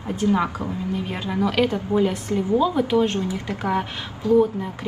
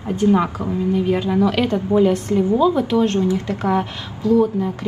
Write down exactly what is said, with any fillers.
одинаковыми, наверное. Но этот более сливовый, тоже у них такая плотная,